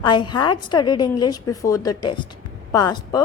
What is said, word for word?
I had studied English before the test. Past perfect.